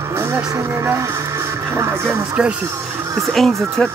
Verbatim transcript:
And next thing you know, oh my goodness gracious, this angel took